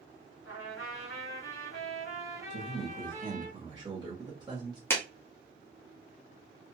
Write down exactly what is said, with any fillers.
So Henry put his hand on my shoulder with a pleasant